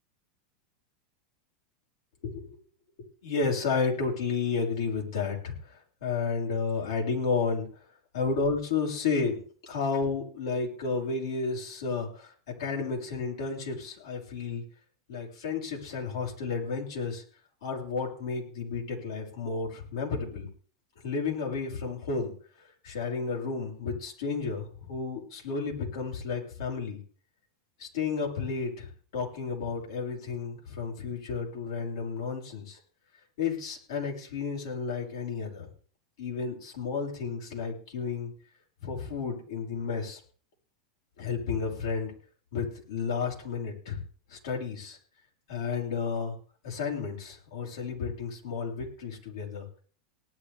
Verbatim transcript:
Yes, I totally agree with that. And uh, adding on, I would also say how like uh, various uh, academics and internships, I feel like friendships and hostel adventures are what make the B Tech life more memorable. Living away from home, sharing a room with stranger who slowly becomes like family, staying up late, talking about everything from future to random nonsense. It's an experience unlike any other. Even small things like queuing for food in the mess, helping a friend with last minute studies and uh, assignments, or celebrating small victories together